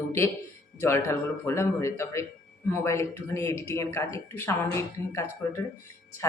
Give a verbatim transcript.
উঠে জল ঠালগুলো ভরলাম, ভরে তারপরে মোবাইল একটুখানি এডিটিংয়ের কাজ, একটু সামান্য এডিটিংয়ের কাজ করে টোরে